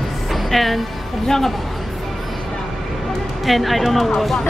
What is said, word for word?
and and I don't know what